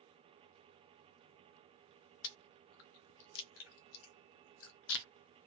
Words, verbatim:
(no speech)